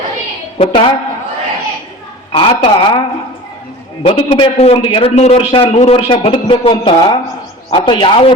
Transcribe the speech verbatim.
ಗೊತ್ತಾ? ಆತ ಬದುಕಬೇಕು, ಒಂದು ಎರಡು ನೂರು ವರ್ಷ ನೂರು ವರ್ಷ ಬದುಕಬೇಕು ಅಂತ ಆತ ಯಾವ